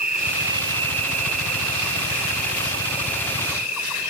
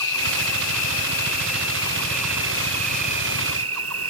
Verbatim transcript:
(no speech)